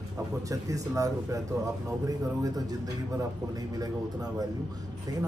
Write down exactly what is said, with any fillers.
आपको छत्तीस लाख रुपया, तो आप नौकरी करोगे तो जिंदगी भर आपको नहीं मिलेगा उतना वैल्यू, ठीक है ना।